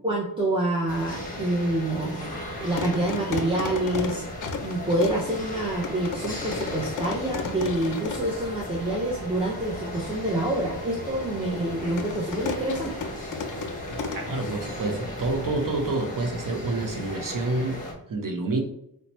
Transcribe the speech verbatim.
cuanto a eh, la cantidad de materiales, poder hacer una proyección presupuestaria del uso de estos materiales durante la ejecución de la obra. Esto me lo considero interesante. Claro, no se puede hacer todo, todo, todo, todo. Puedes hacer una simulación del U M I